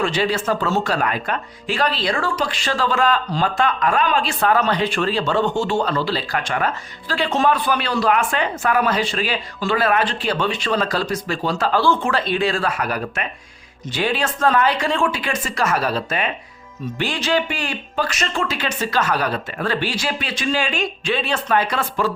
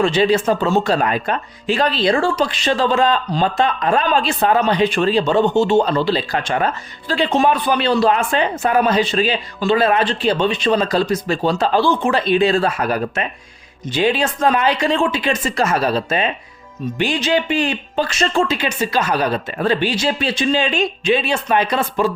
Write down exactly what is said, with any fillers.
J D ಎಸ್ನ ಪ್ರಮುಖ ನಾಯಕ. ಹೀಗಾಗಿ ಎರಡೂ ಪಕ್ಷದವರ ಮತ ಆರಾಮಾಗಿ ಸಾರಾ ಮಹೇಶ್ವರಿಗೆ ಬರಬಹುದು ಅನ್ನೋದು ಲೆಕ್ಕಾಚಾರ. ಜೊತೆಗೆ ಕುಮಾರಸ್ವಾಮಿ ಒಂದು ಆಸೆ, ಸಾರಾ ಮಹೇಶ್ವರಿಗೆ ಒಂದೊಳ್ಳೆ ರಾಜಕೀಯ ಭವಿಷ್ಯವನ್ನು ಕಲ್ಪಿಸಬೇಕು ಅಂತ, ಅದು ಕೂಡ ಈಡೇರಿದ ಹಾಗಾಗುತ್ತೆ. ಜೆ ಡಿ ಎಸ್ನ ನಾಯಕನಿಗೂ ಟಿಕೆಟ್ ಸಿಕ್ಕ ಹಾಗಾಗುತ್ತೆ, ಬಿ ಜೆ ಪಿ ಪಕ್ಷಕ್ಕೂ ಟಿಕೆಟ್ ಸಿಕ್ಕ ಹಾಗಾಗುತ್ತೆ. ಅಂದರೆ ಬಿ ಜೆ ಪಿಯ ಚಿಹ್ನೆ ಇಡಿ ಜೆ ಡಿ ಎಸ್ ನಾಯಕನ ಸ್ಪರ್ಧೆ